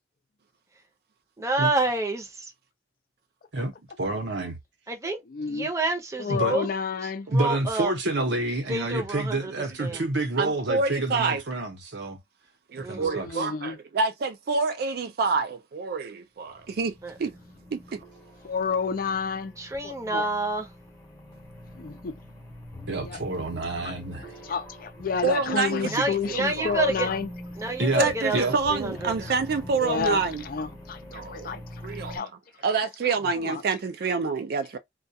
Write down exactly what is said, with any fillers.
Nice. Yep, four oh nine. I think you and Susie four oh nine. But, but unfortunately, uh, you know, you picked it after two big rolls. I figured the next round, so you're forty-five. I said four eighty-five. four eighty-five. four oh nine. Trina. Yep, four oh nine. Yeah, that's now, now you gotta get. Now you yeah. gotta get. There's a song on Phantom four oh nine. Yeah. Oh, that's three oh nine. Yeah, Phantom three oh nine. That's right.